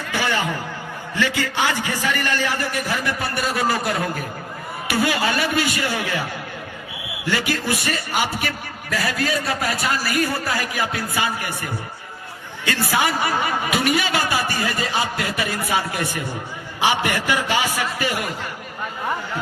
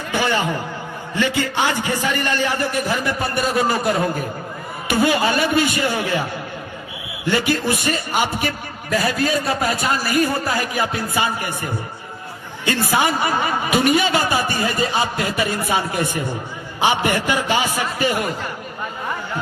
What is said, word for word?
धोया हो, लेकिन आज खेसारी लाल यादव के घर में पंद्रह गो नौकर होंगे तो वो अलग विषय हो गया, लेकिन उससे आपके बिहेवियर का पहचान नहीं होता है कि आप इंसान कैसे हो। इंसान दुनिया बताती है कि आप बेहतर इंसान कैसे हो। आप बेहतर गा सकते हो,